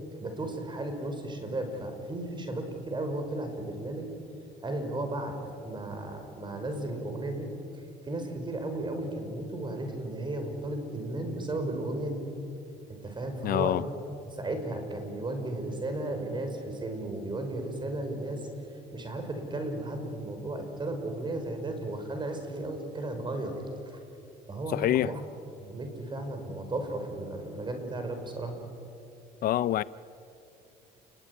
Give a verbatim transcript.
بتوصف حالة نُص الشباب، ففي في شباب كتير أوي هو طلع في برنامج قال إن هو بعد ما ما نزّل الأغنية دي، في ناس كتير أوي، أوي كلمته وقالت له إن هي بطّلت إدمان بسبب الأغنية دي، أنت فاهم؟ فهو آه. ساعتها كان بيوجّه رسالة لناس في سِنّه، وبيوجّه رسالة لناس مش عارفة تتكلّم معاه في الموضوع، ابتدى بأغنية زي ديّة هو خلّى ناس كتير أوي تفكيرها اتغيّر، فهو عمل صحيح. طفرة، وميكي فعلًا هو طفرة في ال في المجال بتاع الراب بصراحة. آه، وع